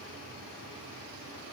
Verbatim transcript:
(no speech)